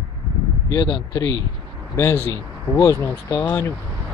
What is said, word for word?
jedan tri benzin u voznom stanju.